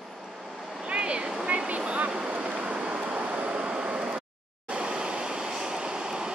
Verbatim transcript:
太太美了。